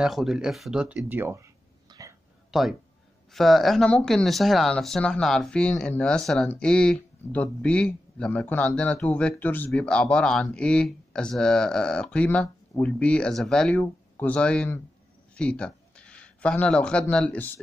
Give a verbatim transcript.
ناخد الاف دوت الدي ار. طيب فاحنا ممكن نسهل على نفسنا، احنا عارفين ان مثلا A دوت B لما يكون عندنا تو فيكتورز بيبقى عبارة عن A as a قيمة وال B as a value كوزين ثيتا. فاحنا لو خدنا